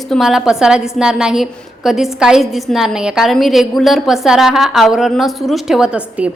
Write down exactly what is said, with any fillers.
तुम्हाला पसारा दिसणार नाही, कधीच काहीच दिसणार नाही, कारण मी रेग्युलर पसारा हा आवरणं सुरूच ठेवत असते.